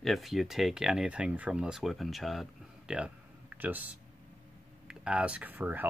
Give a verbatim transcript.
if you take anything from this whip and chat, yeah, just ask for help.